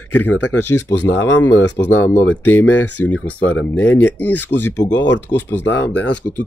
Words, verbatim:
ker jih na tak način spoznavam, spoznavam nove teme, si v njih ustvarjam mnenje in skozi pogovor tako spoznavam dejansko tudi